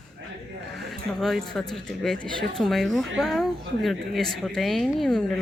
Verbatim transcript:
لغاية فترة البيت الشتو ما يروح بقى ويرجع يسقط تاني ويملى